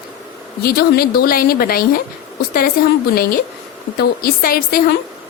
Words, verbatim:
ये जो हमने दो लाइनें बनाई हैं उस तरह से हम बुनेंगे। तो इस साइड से हम